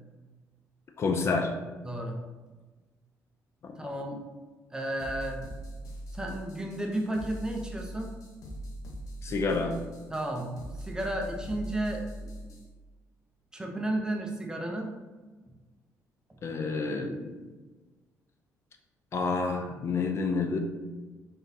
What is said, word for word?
Komiser. Doğru. Tamam. Ee, sen günde bir paket ne içiyorsun? Sigara. Tamam. Sigara içince çöpüne ne denir sigaranın? Ee, aa ne denirdi?